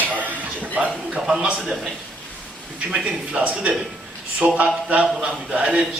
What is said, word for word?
Kapanması demek, hükümetin iflası demek. Sokakta buna müdahale edecek.